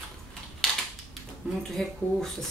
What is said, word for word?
muito recurso.